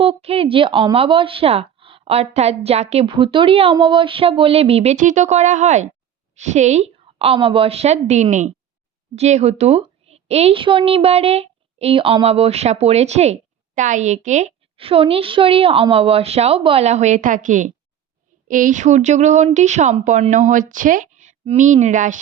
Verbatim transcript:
পক্ষের যে অমাবস্যা অর্থাৎ যাকে ভুতুড়িয়া অমাবস্যা বলে বিবেচিত করা হয় সেই অমাবস্যার দিনে। যেহেতু এই শনিবারে এই অমাবস্যা পড়েছে তাই একে শনিশ্বরী অমাবস্যাও বলা হয়ে থাকে। এই সূর্যগ্রহণটি সম্পন্ন হচ্ছে মীন রাশি